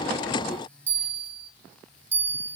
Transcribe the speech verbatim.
(no speech)